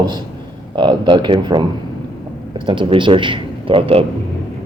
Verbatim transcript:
Uh, that came from extensive research throughout the